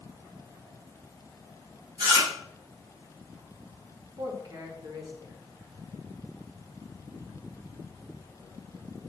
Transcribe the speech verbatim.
Fourth characteristic.